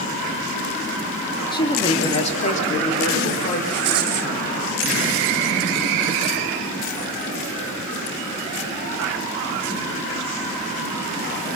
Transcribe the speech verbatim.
She doesn't even have a place to really go.